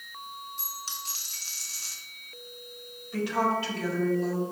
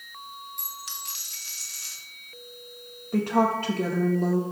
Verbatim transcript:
They talked together in low